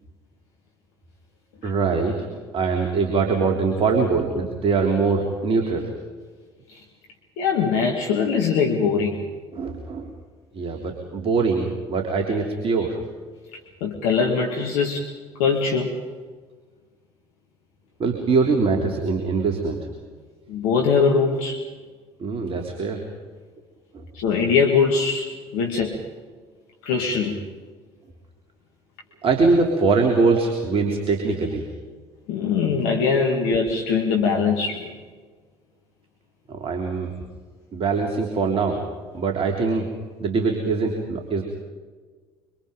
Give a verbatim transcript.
Right. And if what about in foreign gold? Means they are more neutral. Yeah, natural is like boring. Yeah, but boring, but I think it's pure. But color matters is culture. Well, purity matters in investment. Both have roots. Mm, that's fair. So India golds wins it crucially. I think the foreign goals wins technically. Hmm, again, we are just doing the balance. Now, I'm balancing for now, but I think the debate isn't is